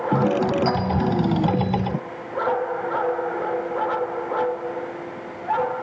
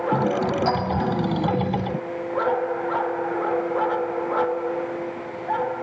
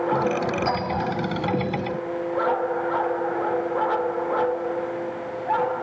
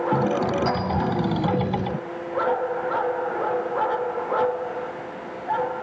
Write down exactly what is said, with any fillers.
(no speech)